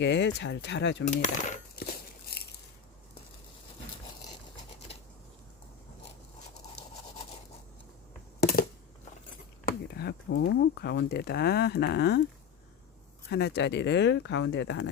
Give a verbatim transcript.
잘 자라줍니다. 여기다 하고 가운데다 하나 하나짜리를 가운데다 하나